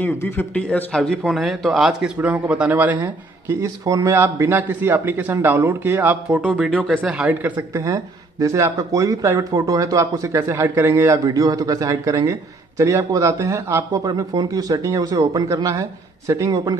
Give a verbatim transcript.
V fifty S five G phone है। तो आज के इस वीडियो में हमको बताने वाले हैं कि इस फोन में आप बिना किसी एप्लीकेशन डाउनलोड किए आप फोटो वीडियो कैसे हाइड कर सकते हैं। जैसे आपका कोई भी प्राइवेट फोटो है तो आप उसे कैसे हाइड करेंगे, या वीडियो है तो कैसे हाइड करेंगे। चलिए आपको बताते हैं। आपको अपने फोन की जो सेटिंग है उसे ओपन करना है। Setting open